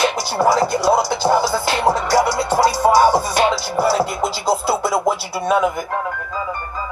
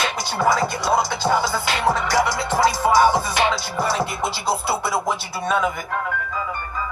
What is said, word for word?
What you wanna get? Load up the choppers and scheme on the government. twenty-four hours is all that you gonna get. Would you go stupid or would you do none of it? None of it, none of it.